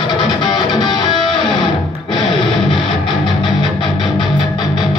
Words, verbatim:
(no speech)